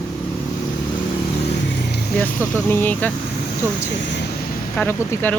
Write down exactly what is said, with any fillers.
ব্যস্ততা নিয়েই চলছে, কারো প্রতি কারো